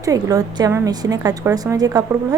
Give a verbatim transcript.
তো এগুলো হচ্ছে আমরা মেশিনে কাজ করার সময় যে কাপড়গুলো